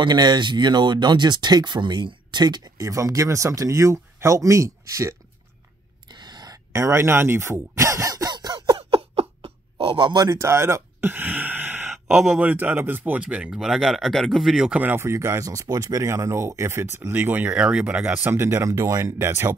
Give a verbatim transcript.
as, you know, don't just take from me. Take, if I'm giving something to you, help me. Shit. And right now I need food. All my money tied up. All my money tied up in sports betting. But I got I got a good video coming out for you guys on sports betting. I don't know if it's legal in your area, but I got something that I'm doing that's helping